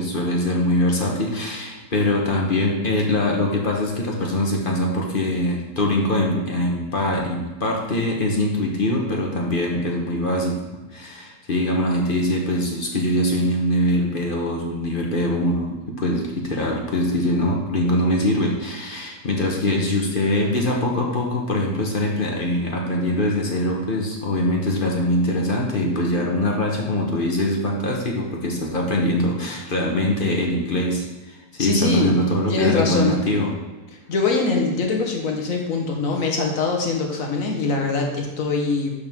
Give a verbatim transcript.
suele ser muy versátil, pero también eh, la- lo que pasa es que las personas se cansan porque Turingo en, en pa- en parte es intuitivo, pero también es muy básico. Si digamos la gente dice, pues es que yo ya soy en un nivel B dos, un nivel B uno, pues literal, pues dice, no, Turingo no me sirve. Mientras que si usted empieza poco a poco, por ejemplo, estar empre- eh, aprendiendo desde cero, pues obviamente se le hace muy interesante y pues ya una racha, como tú dices, es fantástico porque estás aprendiendo realmente el inglés, ¿sí? Sí, Estás haciendo sí, todo lo que tienes es lengua razón. nativo. Yo voy en el, yo tengo cincuenta y seis puntos, ¿no? Me he saltado haciendo exámenes y la verdad estoy